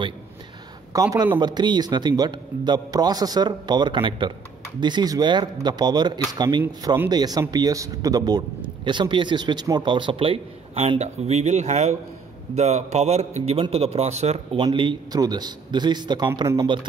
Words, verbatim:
Y. Component number three is nothing but the processor power connector. This is where the power is coming from the S M P S to the board. S M P S is switched mode power supply, and we will have the power given to the processor only through this. This is the component number three.